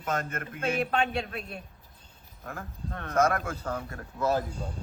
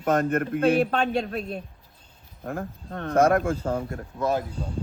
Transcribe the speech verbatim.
ਪੰਜ ਰੁਪਏ ਪੰਜ ਰੁਪਏ ਹਨਾ ਸਾਰਾ ਕੁਝ ਸਾਂਭ ਕੇ ਰੱਖ। ਵਾਹ ਜੀ ਵਾਹ।